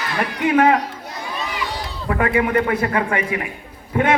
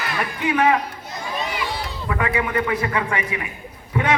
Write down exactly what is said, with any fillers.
नक्की ना फटाक्यामध्ये पैसे खर्चायचे नाही.